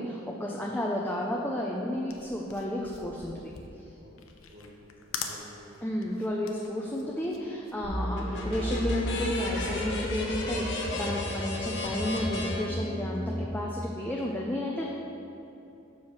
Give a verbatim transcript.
ఒక్క అంటే అది దాదాపుగా ఎన్ని వీక్స్ ట్వెల్వ్ వీక్స్ కోర్స్ ఉంటుంది ట్వెల్వ్ వీక్స్ కోర్స్ ఉంటుంది ఆపరేషన్ ఉంటుంది అసైన్మెంట్ ఉంటాయి దానికి మనకి టైం డెడికేషన్ అంత కెపాసిటీ వేరు ఉంటుంది. నేనైతే